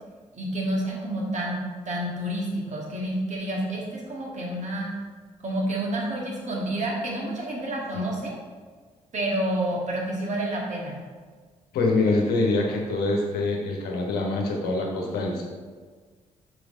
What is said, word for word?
y que no sean como tan, tan turísticos, que, di- que digas, este es como que una, como que una joya escondida, que no mucha gente la conoce, pero, pero que sí vale la pena. Pues mira, yo te diría que todo este, el Canal de la Mancha, toda la costa del sur,